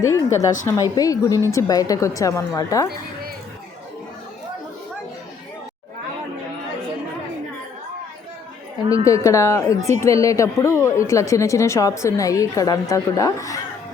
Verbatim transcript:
ఇంకా దర్శనం అయిపోయి గుడి నుంచి బయటకు వచ్చామన్నమాట. అండ్ ఇంకా ఇక్కడ ఎగ్జిట్ వెళ్ళేటప్పుడు ఇట్లా చిన్న చిన్న షాప్స్ ఉన్నాయి ఇక్కడ అంతా కూడా.